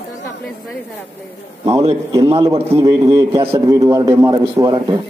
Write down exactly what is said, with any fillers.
మామూలుగా ఎన్నాళ్ళు పడుతుంది వెయిట్ క్యాస్ట్ సర్టిఫికేట్ ఇవ్వాలంటే ఎంఆర్ఎఫ్ ఇవ్వాలంటే